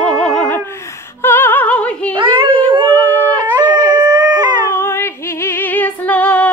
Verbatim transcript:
Oh, he